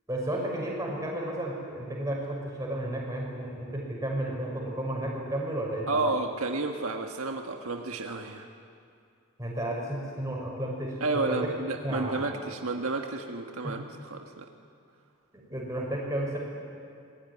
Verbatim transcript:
بس لو انت كان ينفع تكمل مثلا، انت كده خدت الشهاده من هناك، فاهم؟ ممكن تكمل تاخد دبلومه هناك وتكمل، ولا ايه الدنيا؟ اه كان ينفع، بس انا ما تأقلمتش قوي. يعني انت قعدت ست سنين وما اتاقلمتش، ايوه كنت انا محتاج ما كام ما ساعه؟ اندمجتش ما اندمجتش في المجتمع الروسي خالص، لا. كنت محتاج كام سنه؟